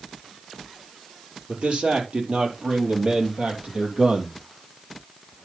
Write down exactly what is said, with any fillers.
But this act did not bring the men back to their gun.